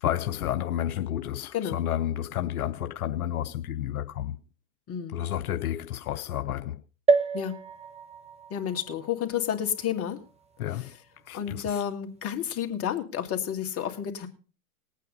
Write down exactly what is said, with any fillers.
weiß, was für andere Menschen gut ist, Genau. sondern das kann die Antwort kann immer nur aus dem Gegenüber kommen. Und Mhm. das ist auch der Weg, das rauszuarbeiten. Ja. Ja, Mensch du, hochinteressantes Thema. Ja, Und, das ist ähm, ganz lieben Dank auch, dass du dich so offen getan